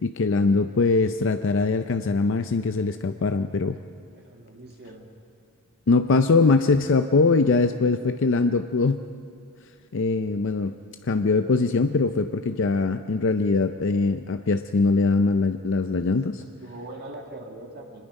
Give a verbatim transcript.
y que Lando pues tratara de alcanzar a Max sin que se le escaparan, pero no pasó. Max se escapó y ya después fue que Lando pudo, eh, bueno, cambió de posición, pero fue porque ya en realidad eh, a Piastri no le daban más la, las, las llantas.